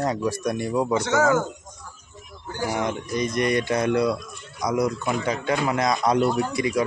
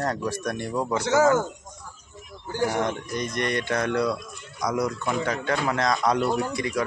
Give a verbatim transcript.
Agusta নিব বর্তমান। আর এই যে এটা হলো আলুর কন্ট্রাক্টর, মানে আলু বিক্রি করে।